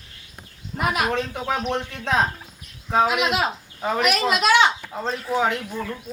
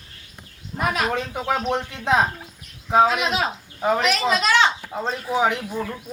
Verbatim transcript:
ના ના છોડીને તો કોઈ બોલતી જ ના કાવડી અવળી અવળી કોડી બોડું